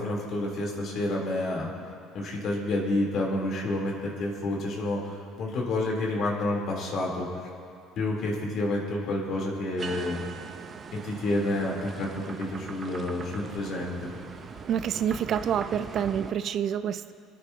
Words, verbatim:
una fotografia stasera, beh, è uscita sbiadita, non riuscivo a metterti a fuoco, cioè sono molte cose che rimandano al passato, più che effettivamente un qualcosa che, che ti tiene attaccato, capito, sul, sul presente. Ma che significato ha per te nel preciso questo?